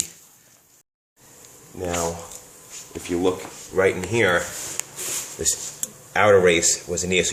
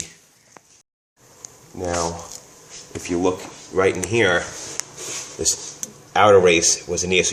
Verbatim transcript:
Now, if you look right in here, this outer race was an E S